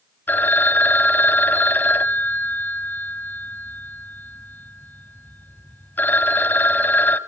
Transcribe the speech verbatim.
(no speech)